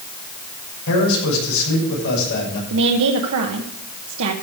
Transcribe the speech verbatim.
Harris was to sleep with us that night. The man gave a cry, staggered.